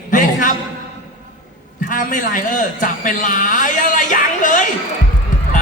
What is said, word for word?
เด็กครับถ้าไม่ไลเออร์จะเป็นลายอะไรยังเลย